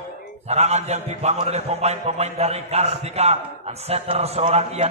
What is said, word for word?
Serangan yang dibangun oleh pemain-pemain dari Kartika, setter seorang Ian